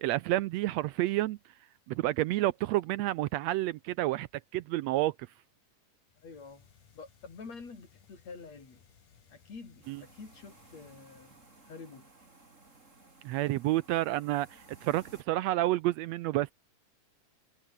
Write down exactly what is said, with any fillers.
الافلام دي حرفيا بتبقى جميله وبتخرج منها متعلم كده واحتكيت بالمواقف. ايوه اه. ب- طب بما انك بتحب الخيال العلمي، اكيد مم. اكيد شفت آه، هاري بوتر. هاري بوتر انا اتفرجت بصراحه على اول جزء منه بس.